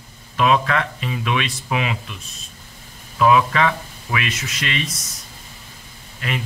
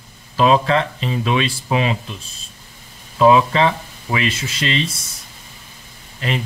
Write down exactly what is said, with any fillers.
toca em dois pontos. Toca o eixo X em